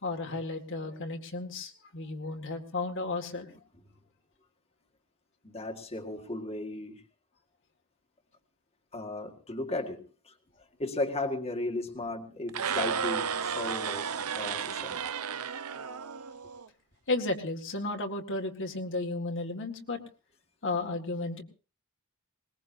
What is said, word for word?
or highlight uh, connections we won't have found ourselves. That's a hopeful way uh, to look at it. It's like having a really smart, if slightly soulless uh, society. Exactly. So not about uh, replacing the human elements, but uh, augmenting